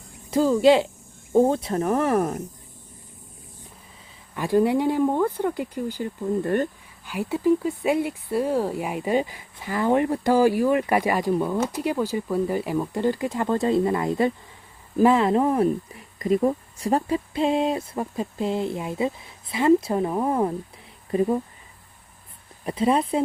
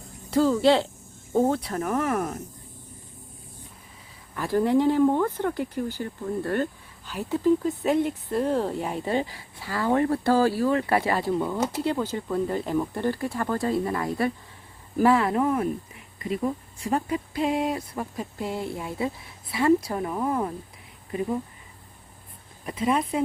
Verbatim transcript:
두 개 오천 원. 아주 내년에 멋스럽게 키우실 분들 화이트핑크 셀릭스 이 아이들 사월부터 유월까지 아주 멋지게 보실 분들 애목대로 이렇게 잡아져 있는 아이들 만원. 그리고 수박페페 수박페페 이 아이들 삼천 원. 그리고 드라센